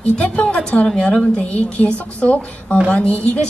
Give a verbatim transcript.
이 태평가처럼 여러분들이 귀에 쏙쏙 어, 많이 익으시